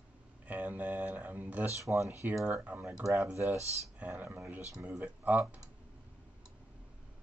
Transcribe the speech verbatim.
And then on this one here, I'm going to grab this and I'm going to just move it up.